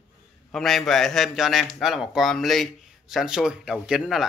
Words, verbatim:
Hôm nay em về thêm cho anh em đó là một con ly Sansui đầu chính, nó là